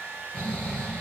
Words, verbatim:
(no speech)